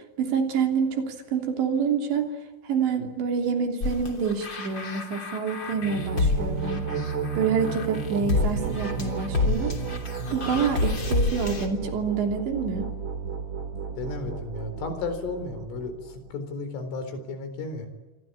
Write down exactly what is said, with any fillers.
Mesela kendim çok sıkıntıda olunca hemen böyle yeme düzenimi değiştiriyorum. Mesela sağlıklı yemeye başlıyorum. Böyle hareket etmeye, egzersiz yapmaya başlıyorum. Bu bayağı etki ediyor. Hiç onu denedin mi? Denemedim ya. Tam tersi olmuyor mu? Böyle sıkıntılıyken daha çok yemek yemiyor.